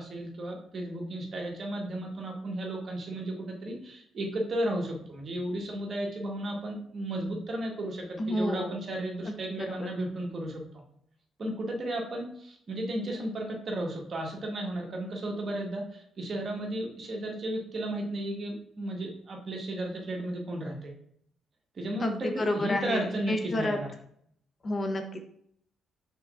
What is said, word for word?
असेल किंवा Facebook, Insta ह्याच्या माध्यमातून आपण ह्या लोकांशी म्हणजे कुठेतरी एकत्र राहू शकतो. म्हणजे एवढी समुदायाची भावना आपण मजबूत तर नाही करू शकत, की हो, जेवढं आपण शारीरिकदृष्ट्या अगदी एकमेकांना बरोबर. भेटून करू शकतो. पण कुठेतरी आपण म्हणजे त्यांच्या संपर्कात तर राहू शकतो. असं तर नाही होणार. कारण कसं होतं बऱ्याचदा, की शहरामध्ये शेजारच्या व्यक्तीला माहीत नाहीये, की म्हणजे आपल्या शेजारच्या फ्लॅटमध्ये कोण राहतंय. त्याच्यामुळे अगदी कुठेतरी बरोबर ही तर आहे. अडचण हे नक्कीच निर्माण शहरात हो, नक्कीच.